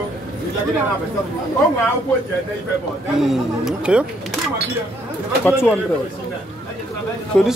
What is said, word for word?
Mm, okay. For two hundred. So this